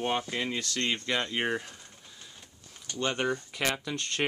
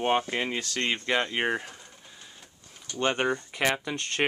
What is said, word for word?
Walk in, you see you've got your leather captain's chair.